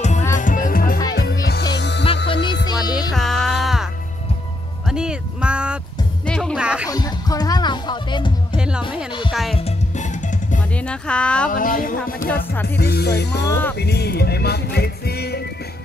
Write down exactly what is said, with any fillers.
มาเบิ้งเขาถ่ายเอ็มวีเพลงมักคนที่สี่สวัสดีค่ะวันนี้มาช่วงหนาคนคนข้างหลังเขาเต้นอยู่เห็นเราไม่เห็นอยู่ไกลสวัสดีนะคะวันนี้พามาเที่ยวสถานที่ที่สวยมากที่นี่ไอ้มาร์คเลซี่